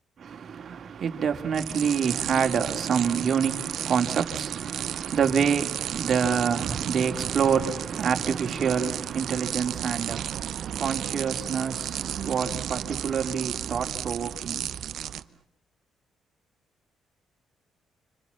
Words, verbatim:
It definitely had uh, some unique concepts. The way the they explored artificial intelligence and uh, consciousness was particularly thought provoking.